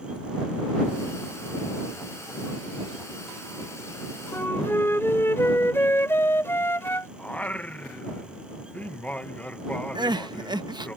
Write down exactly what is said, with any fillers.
Arr, in meiner Badewanne.